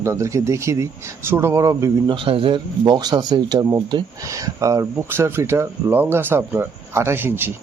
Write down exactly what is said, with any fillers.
আপনাদেরকে দেখিয়ে দিই। ছোটো বড় বিভিন্ন সাইজের বক্স আছে এটার মধ্যে। আর বুকসের ফিটা লং আছে আপনার আঠাশ ইঞ্চি।